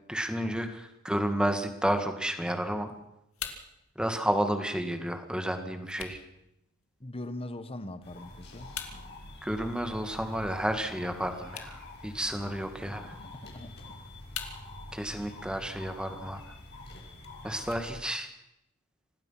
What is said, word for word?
Düşününce görünmezlik daha çok işime yarar ama biraz havalı bir şey geliyor. Özendiğim bir şey. Görünmez olsan ne yapardın peki? Görünmez olsam var ya her şeyi yapardım ya. Hiç sınırı yok yani. Kesinlikle her şeyi yapardım abi. Mesela hiç